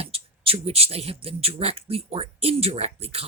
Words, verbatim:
to which they have been directly or indirectly